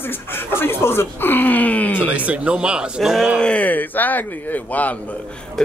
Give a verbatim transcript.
How you supposed to? Mm. So they say no mas. No hey, mas. Exactly. Hey, wild, but.